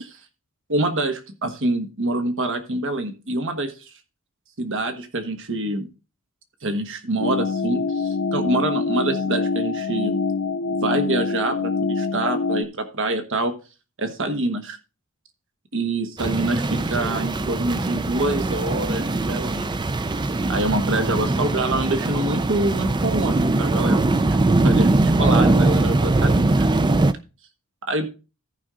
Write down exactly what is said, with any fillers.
Uma das, assim, moro no Pará, aqui em Belém, e uma das cidades que a gente, que a gente mora, assim, então, mora não, uma das cidades que a gente vai viajar para turistar, para ir para praia e tal, é Salinas. E Salinas fica em torno de duas horas de Belém. Aí é uma praia de água salgada, é um destino muito, muito comum aqui pra galera. A gente escolar, a galera pra Salinas. Aí,